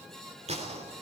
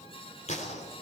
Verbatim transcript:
(no speech)